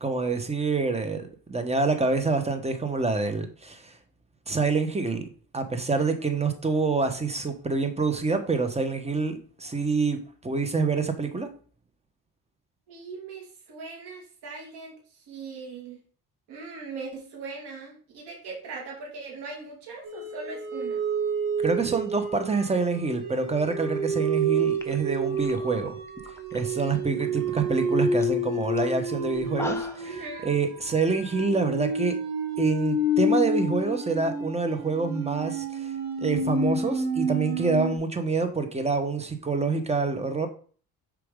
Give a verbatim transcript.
como decir, eh, dañada la cabeza bastante, es como la del Silent Hill. A pesar de que no estuvo así súper bien producida, pero Silent Hill, ¿sí pudiste ver esa película? Y me suena Silent Hill. Mm, me suena. ¿Y de qué trata? Porque no hay muchas o solo es una. Creo que son dos partes de Silent Hill, pero cabe recalcar que Silent Hill es de un videojuego. Esas son las pi- típicas películas que hacen como live action de videojuegos. Ujú. Eh, Silent Hill, la verdad que en tema de videojuegos era uno de los juegos más eh, famosos y también que daban mucho miedo porque era un psychological horror.